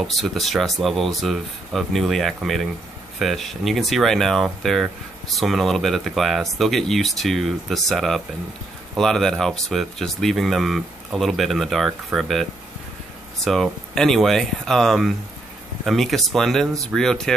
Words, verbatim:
helps with the stress levels of, of newly acclimating fish. And you can see right now they're swimming a little bit at the glass. They'll get used to the setup, and a lot of that helps with just leaving them a little bit in the dark for a bit. So anyway, um, Amicus splendens, Rio Terra